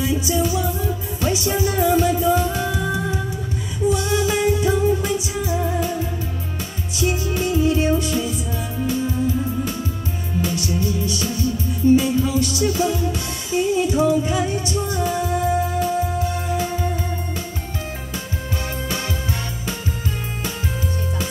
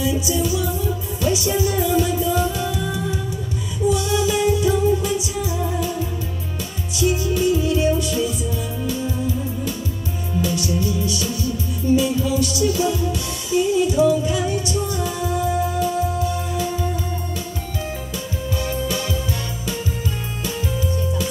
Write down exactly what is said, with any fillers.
着我微笑那么多，我们同欢唱情比流水长，人生一生美好时光一同开创。